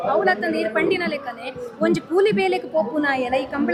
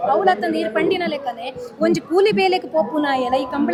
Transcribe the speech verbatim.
ಪೌಲತ್ತ ನೀರು ಪಂಡಿನ ಲೆಕ್ಕನೆ ಒಂಜಿ ಕೂಲಿ ಬೇಲೆಗೆ ಪೋಪುನ ಎಲ ಈ ಕಂಬಳ